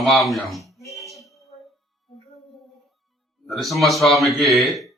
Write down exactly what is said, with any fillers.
నమామ్యం నరసింహస్వామికి